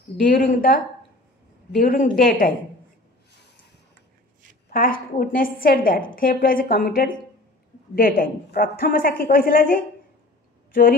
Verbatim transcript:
during the during daytime. First witness said that theft was committed daytime. प्रथम साक्षी कहिसला जे चोरी